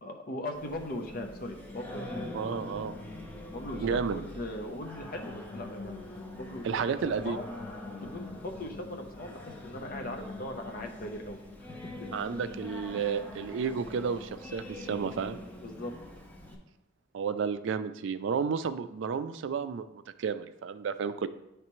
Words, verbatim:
آه، هو قصدي بابلو وشهاب، سوري، بابلو وشهاب. اه اه بابلو وشهاب جامد. ويجز. ويجز حلو بس لا يعني. بابلو وشهاب الحاجات القديمة. بابلو وشهاب وانا بسمعهم بحس ان انا قاعد عارف ان هو انا عايز فاير قوي. عندك ال- الايجو كده والشخصية في السما، فاهم؟ بالظبط. هو ده الجامد فيه. مروان موسى، مروان موسى بقى م- متكامل، فاهم؟ بيعرف يعمل كل